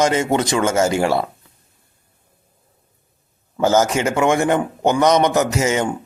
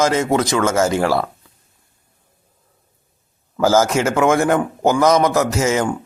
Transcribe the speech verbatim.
കുറിച്ചുള്ള കാര്യങ്ങളാണ്. മലാഖിയുടെ പ്രവചനം ഒന്നാമത്തെ അധ്യായം